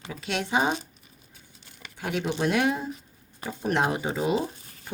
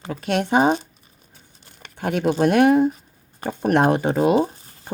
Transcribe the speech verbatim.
이렇게 해서 다리 부분을 조금 나오도록